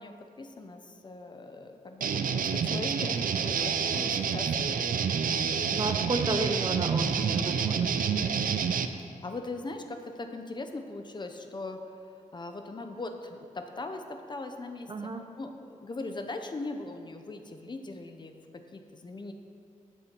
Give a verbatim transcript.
Подписано с, э, когда человека Ну, а сколько времени она он А вот ты знаешь, как-то так интересно получилось, что, а, вот она год топталась топталась на месте. Ага. Ну, говорю, задачи не было у нее выйти в лидеры или в какие-то знаменитые